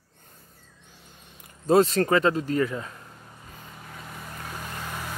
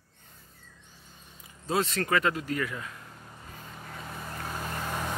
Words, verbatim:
doze e cinquenta do dia já.